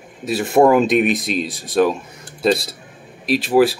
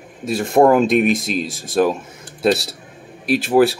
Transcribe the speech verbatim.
These are four ohm D V Cs, so test each voice